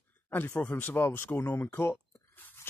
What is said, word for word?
Andy Frotham, Survival School, Norman Court.